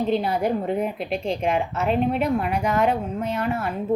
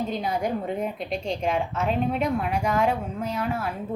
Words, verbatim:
அருணகிரிநாதர் முருகன்கிட்ட கேட்குறாரு. அரை நிமிடம் மனதார உண்மையான அன்பு